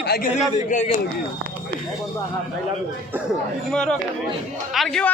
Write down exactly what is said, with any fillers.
আর কেউ